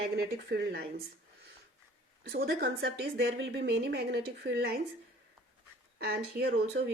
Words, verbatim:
magnetic field lines. So the concept is there will be many magnetic field lines, and here also we